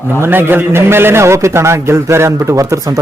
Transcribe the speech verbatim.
ನಿಮ್ಮನ್ನೇ ಗೆಲ್ ನಿಮ್ಮ ಮೇಲೇನೆ ಓಪಿ ತಣ ಗೆಲ್ತಾರೆ ಅಂದ್ಬಿಟ್ಟು ವರ್ತರ್ ಸಂತೋಷ